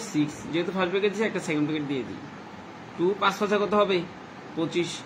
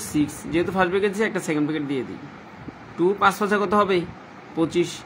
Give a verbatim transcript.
Six, যেহেতু first bracket দিয়েছি একটা সেকেন্ড ব্র্যাকেট দিয়ে দিই। টু পাঁচ পাঁচে কত হবে? পঁচিশ।